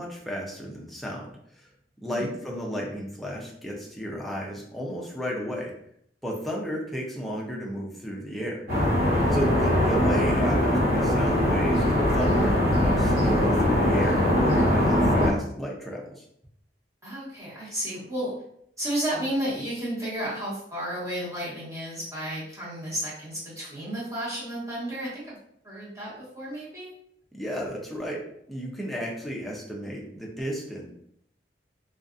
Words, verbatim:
much faster than sound. Light from the lightning flash gets to your eyes almost right away, but thunder takes longer to move through the air. So the delay happens when sound waves from thunder move slower through the air than how fast light travels. Okay, I see. Well, so does that mean that you can figure out how far away lightning is by counting the seconds between the flash and the thunder? I think I've heard that before, maybe? Yeah, that's right. You can actually estimate the distance